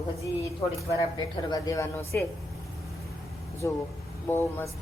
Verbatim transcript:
હજી થોડીક વાર આપણે ઠરવા દેવાનો છે. જુઓ બહુ મસ્ત